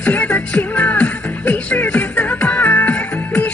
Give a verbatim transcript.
写的情啊，你是